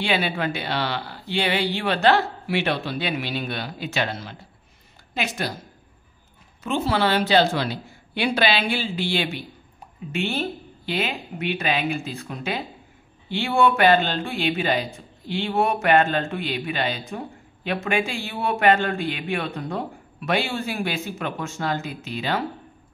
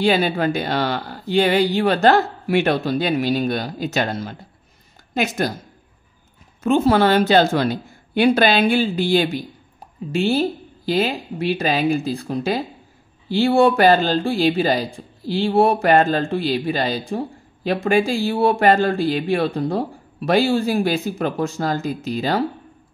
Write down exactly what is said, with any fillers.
ఈ అనేటువంటి ఈ వద్ద మీట్ అవుతుంది అని మీనింగ్ ఇచ్చాడనమాట. నెక్స్ట్ ప్రూఫ్ మనం ఏం చేయాలి చూడండి. In triangle DAB, DAB triangle తీసుకుంటే ఈఓ ప్యారలల్ టు ఏబి రాయొచ్చు. ఈఓ ప్యారలల్ టు ఏబి రాయొచ్చు. ఎప్పుడైతే ఈఓ ప్యారలల్ టు ఏబి అవుతుందో by using basic proportionality theorem